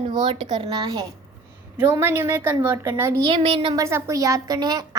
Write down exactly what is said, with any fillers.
Convert करना है, Roman numeric convert करना। और ये मेन नंबर्स आपको याद करने हैं।